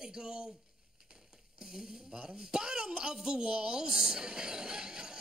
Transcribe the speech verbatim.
They go... Bottom? Bottom of the walls!